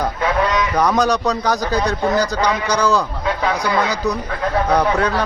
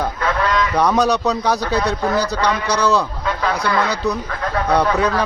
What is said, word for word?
तर आम्हाला पण कसं काहीतरी पुण्याचं काम करावं असं मनातून प्रेरणा